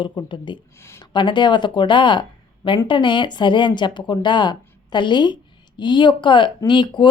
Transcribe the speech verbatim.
కోరుకుంటుంది. వనదేవత కూడా వెంటనే సరే అని చెప్పకుండా, తల్లి ఈ యొక్క నీ కో